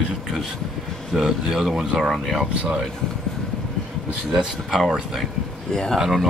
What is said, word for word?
Because the the other ones are on the outside. See, that's the power thing. Yeah. I don't know.